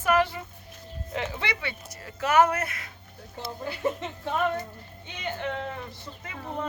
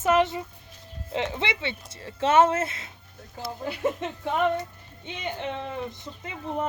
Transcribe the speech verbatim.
Сажу, випити кави, кави, кави і щоб ти була